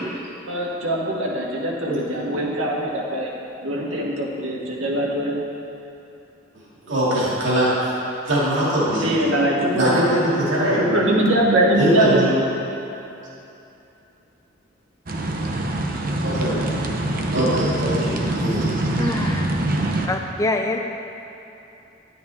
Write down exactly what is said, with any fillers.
Eh, Cho bukan aja jatuh jadi aku yang kami dapat dua tempat sejalan dulu. Oke, kalau kamu apa? Iya, kalau itu. Nah, itu kita. Lebih bijak, berarti bijak. Ya, ya.